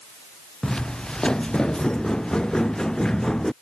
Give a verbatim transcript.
(no speech)